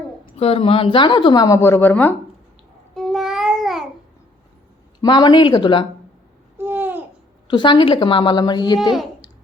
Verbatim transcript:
कर मग. जा ना तू मामा बरोबर. मग मामा नेईल का तुला? तू सांगितलं का मामाला म्हणजे येते?